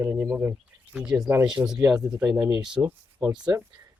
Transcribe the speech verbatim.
ale nie mogę nigdzie znaleźć rozgwiazdy tutaj na miejscu w Polsce.